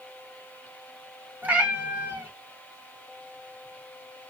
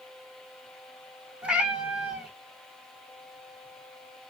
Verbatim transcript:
(no speech)